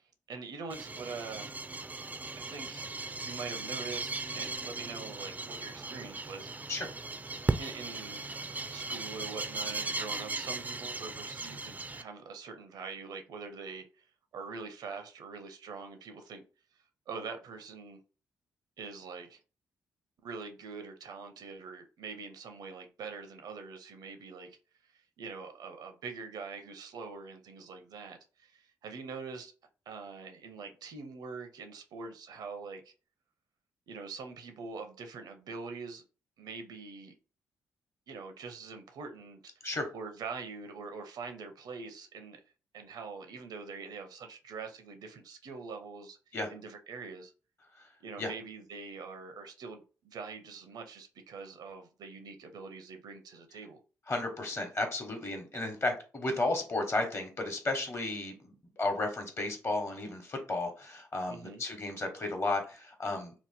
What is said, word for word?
And you know what's what uh I think you might have noticed, and let me know like what your experience was. Sure. In, in school or whatnot, as you're growing up, some people sort of have a certain value, like whether they are really fast or really strong, and people think, oh, that person is like really good or talented or maybe in some way like better than others who may be like, you know, a, a bigger guy who's slower and things like that. Have you noticed uh in like teamwork and sports how like, you know, some people of different abilities may be, you know, just as important Sure. or valued or or find their place in, and how even though they they have such drastically different skill levels Yeah. in different areas, you know, Yeah. maybe they are are still valued just as much just because of the unique abilities they bring to the table. one hundred percent. Absolutely. And, and in fact, with all sports, I think, but especially I'll reference baseball and even football, um, the Mhm. two games I played a lot. Um,